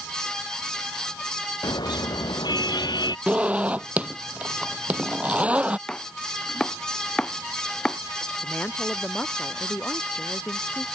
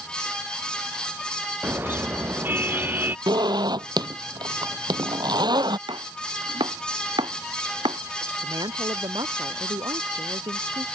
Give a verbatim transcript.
The mantle of the mussel or the oyster is increasingly